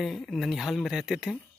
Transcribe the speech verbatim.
ननिहाल में रहते थे।